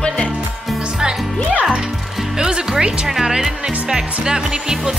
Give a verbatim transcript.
Wasn't it? It was fun. Yeah. It was a great turnout. I didn't expect that many people